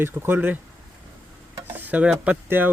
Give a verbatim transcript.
इसको खोल रहे, सगळ्या पत्त्या